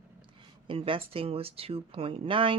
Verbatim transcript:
Investing was two point nine